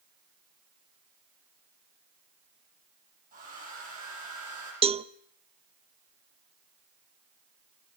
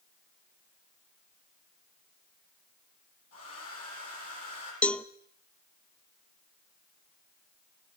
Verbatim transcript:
(no speech)